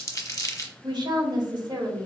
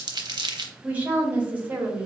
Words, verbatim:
We shall necessarily